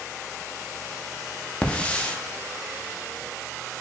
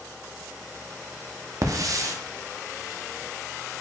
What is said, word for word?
(no speech)